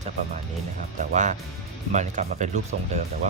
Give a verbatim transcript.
จะประมาณนี้นะครับแต่ว่ามันกลับมาเป็นรูปทรงเดิมแต่ว่า